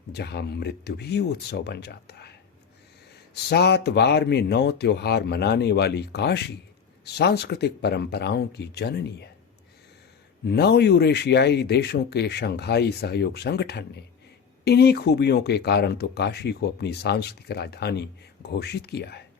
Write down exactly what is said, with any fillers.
जहां मृत्यु भी उत्सव बन जाता है। सात वार में नौ त्योहार मनाने वाली काशी सांस्कृतिक परंपराओं की जननी है। नौ यूरेशियाई देशों के शंघाई सहयोग संगठन ने इन्हीं खूबियों के कारण तो काशी को अपनी सांस्कृतिक राजधानी घोषित किया है।